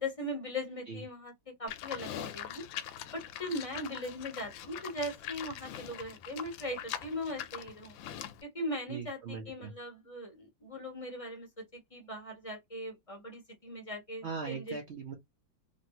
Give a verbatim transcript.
जैसे मैं विलेज में थी, जी। वहाँ से काफ़ी अलग हो गई हूँ। बट मैं विलेज में जाती हूँ, तो जैसे ही वहाँ के लोग रहते हैं, मैं ट्राई करती हूँ, मैं वैसे ही रहूँ। क्योंकि मैं नहीं जी, चाहती समझ कि गया। मतलब वो लोग मेरे बारे में सोचे कि बाहर जाके अ, बड़ी सिटी में जाके हाँ, चेंजेज़ एग्ज़ैक्टली मत